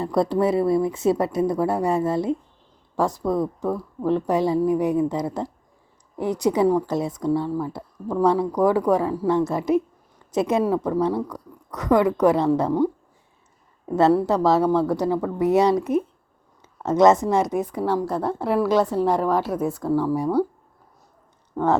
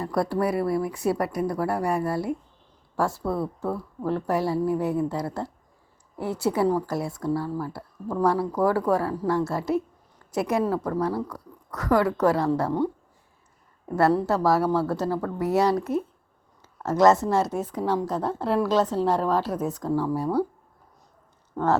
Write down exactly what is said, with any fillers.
కొత్తిమీర మిక్సీ పట్టింది కూడా వేగాలి. పసుపు, ఉప్పు, ఉల్లిపాయలు అన్నీ వేగిన తర్వాత ఈ చికెన్ ముక్కలు వేసుకున్నాం అనమాట. ఇప్పుడు మనం కోడి కూర అంటున్నాం కాబట్టి చికెన్ ఇప్పుడు మనం కోడి కూర అందాము. ఇదంతా బాగా మగ్గుతున్నప్పుడు బియ్యానికి గ్లాసున్నర తీసుకున్నాం కదా, రెండు గ్లాసులన్నర వాటర్ తీసుకున్నాం మేము.